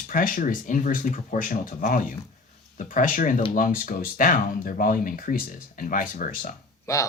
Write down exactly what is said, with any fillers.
pressure is inversely proportional to volume, the pressure in the lungs goes down, their volume increases, and vice versa. Wow.